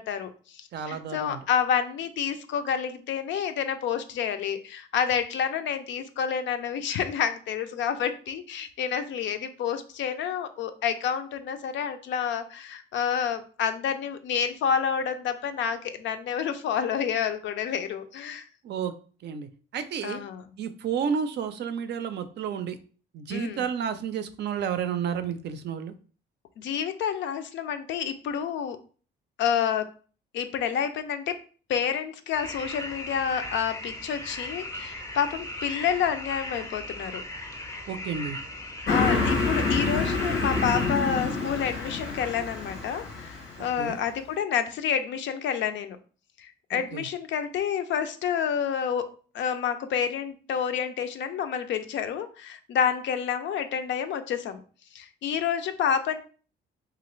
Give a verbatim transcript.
అంటారు. చాలా సో, దారుణం. అవన్నీ తీసుకోగలిగితేనే ఏదైనా పోస్ట్ చేయాలి. అదెట్లనో నేను తీసుకోలేనన్న విషయం నాకు తెలుసు గాబట్టి, నేనసలు ఏది పోస్ట్ చేయను. ఉ అకౌంట్ ఉన్నా సరే అట్లా ఆహ్, అందరిని నేను ఫాలో అవ్వడం తప్ప నాకే నన్నెవరు ఫాలో అయ్యేవాళ్ళు కూడా లేరు. ఓకే అండి. అయితే ఆ! ఈ ఫోను, సోషల్ మీడియాలో మత్తులో ఉండి హ్మ్. జీవితాలు నాశనం చేసుకున్నోళ్ళు ఎవరైనా ఉన్నారా మీకు తెలిసినోళ్ళు? జీవితాలు నాశనం అంటే ఇప్పుడు ఆహ్, ఇప్పుడెలా అయిపోయిందంటే పేరెంట్స్‌కి ఆ సోషల్ మీడియా ఆ పిచ్చొచ్చి పాపం పిల్లలు అన్యాయం అయిపోతున్నారు. ఓకే అండి. ఆ! ఇప్పుడు ఈరోజు నేను మా పాప స్కూల్ అడ్మిషన్‌కెళ్ళాననమాట. ఓకే. ఆహ్, అది కూడా నర్సరీ అడ్మిషన్‌కెళ్ళా నేను. ఓకే. అడ్మిషన్‌కెళ్తే ఫస్ట్ ఆహ్, మాకు పేరెంట్ ఓరియంటేషన్ అని మమ్మల్ని పిలిచారు. దానికెళ్ళాము, అటెండ్ అయ్యాము, వచ్చేసాం. ఈరోజు పాపని